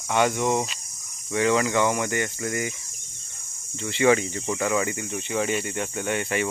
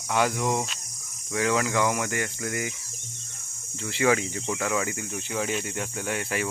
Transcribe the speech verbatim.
हा जो वेळवण गावामध्ये असलेली जोशीवाडी, जे कोटारवाडीतील जोशीवाडी आहे तिथे असलेला हे साईबाबा